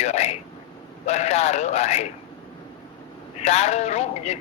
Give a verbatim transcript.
आहे, असार आहे. सार रूप